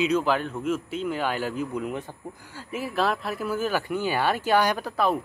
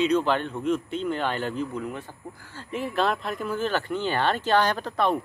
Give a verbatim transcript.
Video viral होगी उतनी ही मैं आई लव यू बोलूँगा सबको, लेकिन गाँड फाड़ के मुझे रखनी है यार। क्या है बताओ।